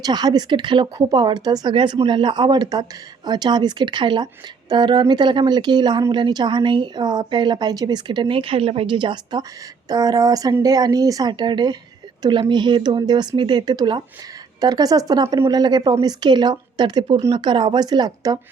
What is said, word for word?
चहा बिस्किट खायला खूप आवडतं, सगळ्याच मुलांना आवडतात चहा बिस्किट खायला. तर मी त्याला काय म्हटलं की लहान मुलांनी चहा नाही प्यायला पाहिजे, बिस्किटं नाही खायला पाहिजे जास्त. तर संडे आणि सॅटर्डे तुला मी हे दोन दिवस मी देते तुला. तर कसं असतं ना, आपण मुलांना काही प्रॉमिस केलं तर ते पूर्ण करावंच लागतं.